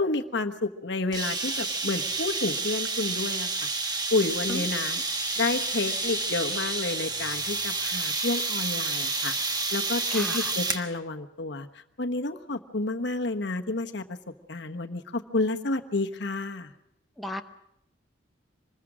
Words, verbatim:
ก็มีความสุขในเวลาที่แบบเหมือนพูดถึงเพื่อนคุณด้วยอะค่ะอุ๊ยวันนี้นะได้เทคนิคเยอะมากเลยในการที่จะหาเพื่อนออนไลน์อะค่ะแล้วก็เทคนิคในค่ะการระวังตัววันนี้ต้องขอบคุณมากๆเลยนะที่มาแชร์ประสบการณ์วันนี้ขอบคุณและสวัสดีค่ะได้